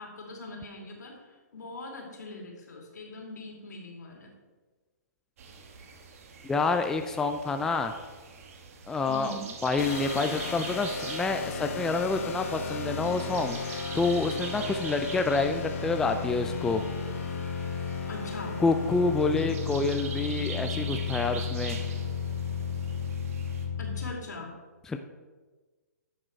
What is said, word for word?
आपको तो समझ नहीं आएंगे पर बहुत अच्छे लिरिक्स है उसके, एकदम डीप मीनिंग वाले। यार एक सॉन्ग था ना भाई नेपाली सत्ता तो ना, मैं सच में कह रहा हूँ मेरे को इतना पसंद है ना वो सॉन्ग। तो उसमें ना कुछ लड़कियां ड्राइविंग करते हुए गाती है उसको, अच्छा कुकू बोले कोयल भी, ऐसी कुछ था यार उसमें। अच्छा अच्छा।